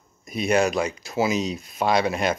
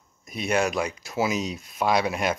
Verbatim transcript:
he had like twenty-five and a half